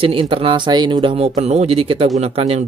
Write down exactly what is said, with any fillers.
chain internal saya ini udah mau penuh, jadi kita gunakan yang